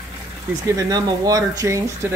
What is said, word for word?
He's giving them a water change today.